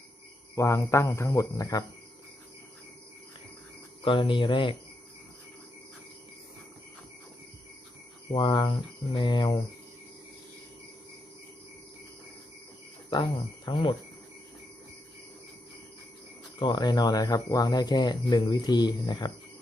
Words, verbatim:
วางตั้งทั้งหมดนะครับกรณีแรกวางแนวตั้งทั้งหมดก็แน่นอนนะครับวางได้แค่หนึ่งวิธีนะครับ